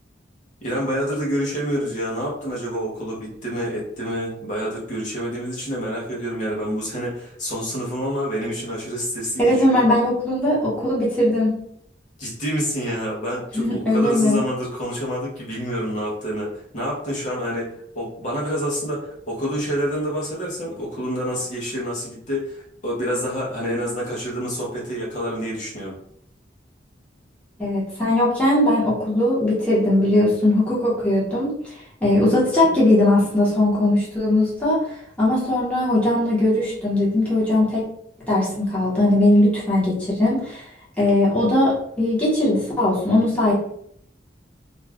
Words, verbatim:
İrem, bayağıdır da görüşemiyoruz ya. Ne yaptın acaba, okulu bitti mi etti mi? Bayağıdır görüşemediğimiz için de merak ediyorum yani. Ben bu sene son sınıfım ama benim için aşırı stresli Evet geçiyor. Ömer, ben okulunda okulu bitirdim. Ciddi misin ya? Ben çok, o kadar uzun Evet. zamandır konuşamadık ki bilmiyorum ne yaptığını. Ne yaptın şu an, hani o, bana biraz aslında okuduğun şeylerden de bahsedersen, okulunda nasıl geçti, nasıl gitti, o biraz daha hani en azından kaçırdığımız sohbeti yakalarım diye düşünüyorum. Evet, sen yokken ben okulu bitirdim, biliyorsun hukuk okuyordum. Ee, uzatacak gibiydim aslında son konuştuğumuzda. Ama sonra hocamla görüştüm. Dedim ki hocam, tek dersim kaldı. Hani beni lütfen geçirin. Ee, o da e, geçirdi, sağ olsun. Onu say